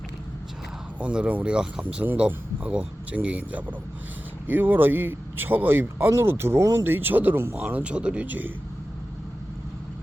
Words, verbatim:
자, 오늘은 우리가 감성돔하고 전갱이 잡으러. 이거라, 이 차가 이 안으로 들어오는데 이 차들은 많은 차들이지.